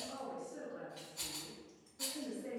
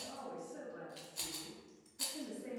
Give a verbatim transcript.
Always so glad to see you. It's in the same